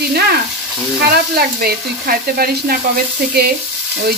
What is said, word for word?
না খারাপ লাগবে, তুই খাইতে পারিস না কবে থেকে। ওই